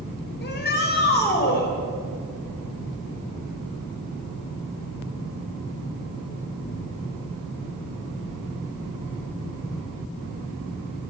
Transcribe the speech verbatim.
(no speech)